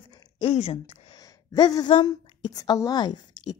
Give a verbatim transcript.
agent. The them, it's alive. It